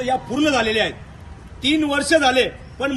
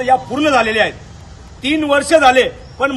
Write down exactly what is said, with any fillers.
या पूर्ण झालेल्या आहेत. तीन वर्ष झाले पण